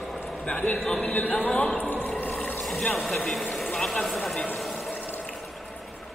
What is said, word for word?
بعدين اميل للامام، جام خفيف مع قفزه خفيفه.